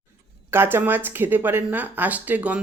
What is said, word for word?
কাঁচা মাছ খেতে পারেন না, আষ্টে গন্ধ